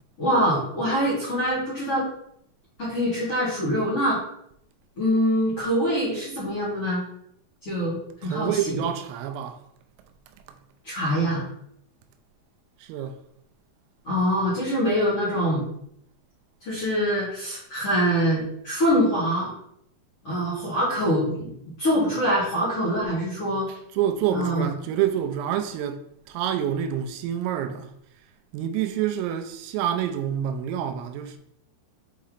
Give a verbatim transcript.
哇，我还从来不知道它可以吃袋鼠肉。那嗯，口味是怎么样的呢？就很口好奇。味比较柴吧。茶呀，是。哦，就是没有那种，就是很顺滑，呃，滑口做不出来滑口的，还是说，做做不出来，嗯、绝对做不出来，而且它有那种腥味儿的，你必须是下那种猛料吧，就是